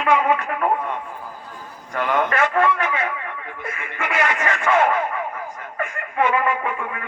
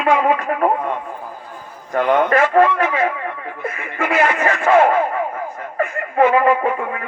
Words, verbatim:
তুমি আছো বলো না কত